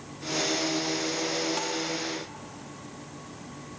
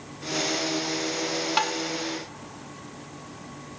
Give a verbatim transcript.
(no speech)